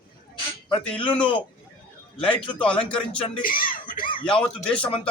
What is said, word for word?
ప్రతి ఇల్లును లైట్లతో అలంకరించండి. యావత్తు దేశమంతా